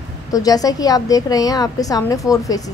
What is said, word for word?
तो जैसा कि आप देख रहे हैं आपके सामने फोर फेसेस